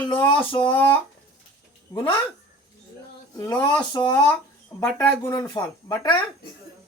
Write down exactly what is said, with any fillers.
loss गुना loss बटा गुणनफल बटा